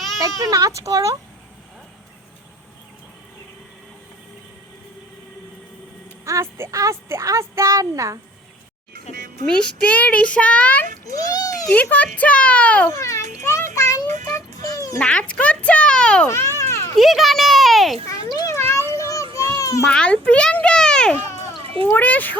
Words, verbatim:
একটু নাচ করো। আস্তে আস্তে আস্তে, আর না। মিষ্টি, রিশান কি করছো? নাচ করছো? কি গানে? মালপিয়াঙ্গে? ওরে